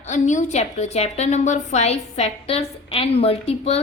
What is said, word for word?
a new chapter, chapter number five, factors and multiple